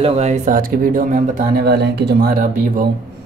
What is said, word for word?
hello guys, आज की video में हम बताने वाले हैं कि जो हमारा वीवो